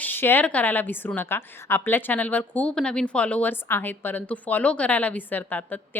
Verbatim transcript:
Share करायला विसरू नका. आपल्या चॅनलवर खूप नवीन फॉलोअर्स आहेत परंतु फॉलो करायला विसरतात, तर